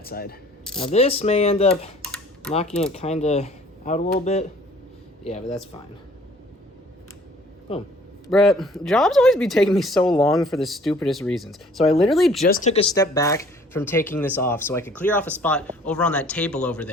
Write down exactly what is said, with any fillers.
side. Now this may end up knocking it kind of out a little bit. Yeah, but that's fine. Boom. Bruh, jobs always be taking me so long for the stupidest reasons. So I literally just took a step back from taking this off so I could clear off a spot over on that table over there.